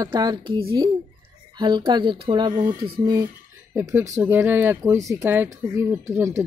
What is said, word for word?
लगातार कीजिए। हल्का जो थोड़ा बहुत इसमें इफेक्ट्स वगैरह या कोई शिकायत होगी वो तुरंत